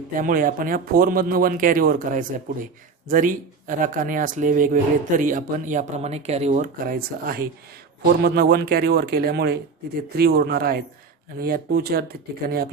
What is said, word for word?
त्यामुळे आपण या फोरमधनं वन कॅरी ओव्हर करायचं आहे पुढे. जरी रकाने असले वेगवेगळे तरी आपण याप्रमाणे कॅरी ओव्हर करायचं आहे. फोरमधनं वन कॅरी ओव्हर केल्यामुळे तिथे थ्री उरणार आहेत आणि या टूच्या ठिकाणी